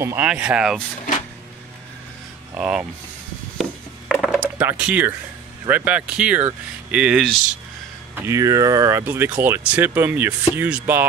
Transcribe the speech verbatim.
I have um, back here, right back here is your, I believe they call it a T I P M, your fuse box.